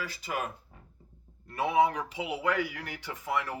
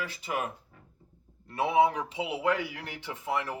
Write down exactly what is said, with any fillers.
wish to no longer pull away, you need to find a